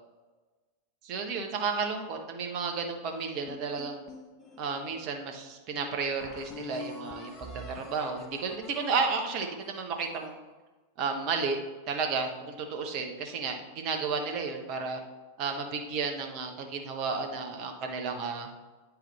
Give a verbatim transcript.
So yun, nakakalungkot na may mga gano'ng pamilya na talagang, ah, minsan mas pina-prioritize nila yung, ah, yung pagtatrabaho. Hindi ko hindi ko na ah, actually hindi ko naman makitang, ah, mali talaga kung tutuusin kasi nga ginagawa nila yun para, ah, mabigyan ng, ah, kaginhawaan na ang kanilang, ah